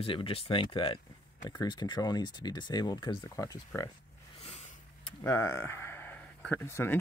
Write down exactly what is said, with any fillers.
it would just think that the cruise control needs to be disabled because the clutch is pressed. Uh, some